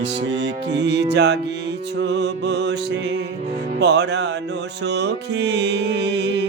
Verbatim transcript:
সে কি জাগিছ বসে পরানো সখী।